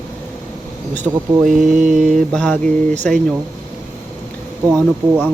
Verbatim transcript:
gusto ko po ibahagi sa inyo kung ano po ang